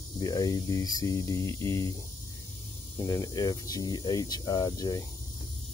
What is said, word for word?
The A, B, C, D, E, and then F, G, H, I, J.